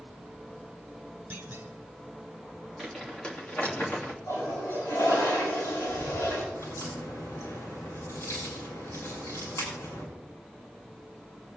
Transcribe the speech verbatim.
(no speech)